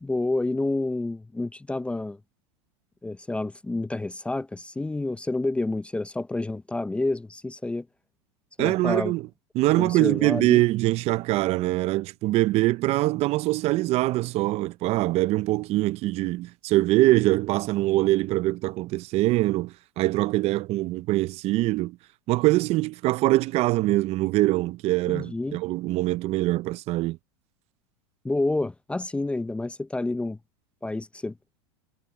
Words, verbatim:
Boa, e não, não te dava, eh, sei lá, muita ressaca, assim, ou você não bebia muito, você era só para jantar mesmo, assim, saía só É, não era, para não era uma coisa de observar ali? beber, de encher a cara, né? Era tipo beber para dar uma socializada só. Tipo, ah, bebe um pouquinho aqui de cerveja, passa num rolê ali para ver o que tá acontecendo, aí troca ideia com um conhecido. Uma coisa assim, tipo, ficar fora de casa mesmo, no verão, que era, que é Entendi. o, o momento melhor para sair. Boa. Assim, né? Ainda mais você tá ali num país que você